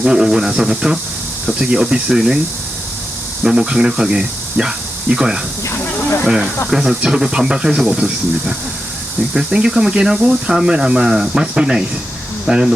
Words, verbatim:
오고 나서부터 갑자기 어비스는 너무 강력하게 야 이거야. 네, 그래서 저도 반박할 수가 없었습니다. 네, 그래서 Thank you come again 하고 다음은 아마 Must be nice 라는